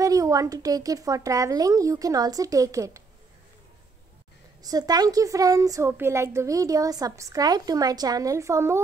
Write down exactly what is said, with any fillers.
If you want to take it for traveling, you can also take it. So thank you friends. Hope you like the video. Subscribe to my channel for more.